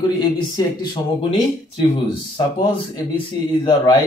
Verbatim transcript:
করি এবিসি একটি সমকোণী ত্রিভুজ। Suppose ABC is a right